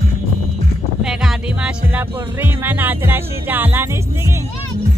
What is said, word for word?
मैं गाडी माशाल्लाह पडली, मैं नाचराशी जाला नसते की